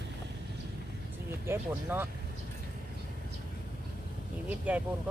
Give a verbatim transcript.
ชีวิตยายบุญเนาะชีวิตยายบุญก็